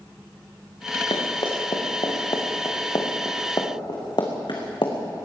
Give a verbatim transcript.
(no speech)